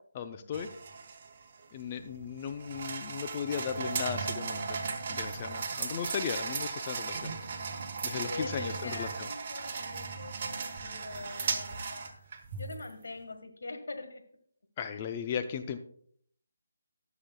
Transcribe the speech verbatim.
a donde estoy, no, no podría darle nada seriamente, desgraciadamente. Aunque me gustaría, a mí me gusta estar en relación. Desde los quince años estoy en relación. Yo te mantengo si quieres. Ay, le diría a quién te